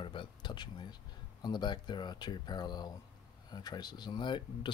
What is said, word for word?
about touching these. On the back there are two parallel uh, traces, and they